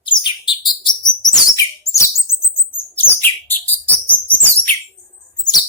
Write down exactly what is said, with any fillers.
(no speech)